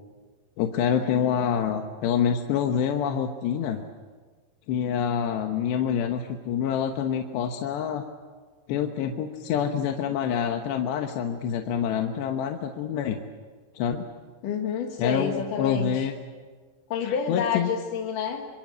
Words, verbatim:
Eu quero ter uma, pelo menos prover uma rotina que a minha mulher no futuro ela também possa ter o tempo que se ela quiser trabalhar, ela trabalha, se ela não quiser trabalhar, não trabalha, tá tudo bem, sabe? Uhum, sei, Quero exatamente. prover Com liberdade, flexibilidade. assim, né?